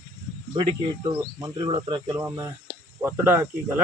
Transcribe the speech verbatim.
ಬೇಡಿಕೆ ಇಟ್ಟು ಮಂತ್ರಿಗಳ ಹತ್ರ ಕೆಲವೊಮ್ಮೆ ಒತ್ತಡ ಹಾಕಿ ಗಲಾಟೆ